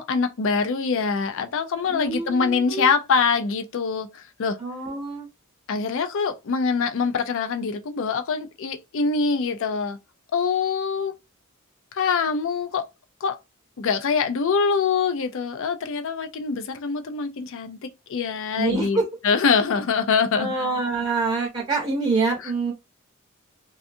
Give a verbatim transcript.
Anak baru ya? Atau kamu lagi temenin Mmm. siapa gitu? Loh Oh. akhirnya aku mengena memperkenalkan diriku bahwa aku i ini gitu. "Oh, kamu kok kok nggak kayak dulu?" Gitu. "Oh ternyata makin besar kamu tuh makin cantik ya?" Gitu. Wah, Kakak ini ya, mmm